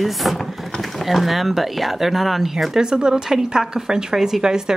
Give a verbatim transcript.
in them, but yeah, they're not on here. There's a little tiny pack of French fries, you guys. They're